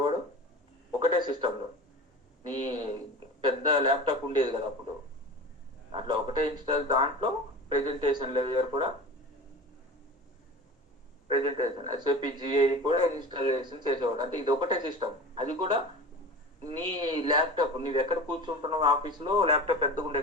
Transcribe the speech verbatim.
ఒకటే సిస్టమ్ లో నీ పెద్ద ల్యాప్టాప్ ఉండేది కదా అప్పుడు, అట్లా ఒకటే ఇన్స్టాల్ దాంట్లో ప్రెజెంటేషన్ లేయర్ కూడా ప్రెజెంటేషన్ ఎస్ఏపి జిఐ కూడా ఇన్స్టాలేషన్ చేసేవాడు. అంటే ఇది ఒకటే సిస్టమ్, అది కూడా నీ ల్యాప్టాప్ నువ్వు ఎక్కడ కూర్చుంటున్నావు ఆఫీస్ లో ల్యాప్టాప్ పెద్దగా ఉండే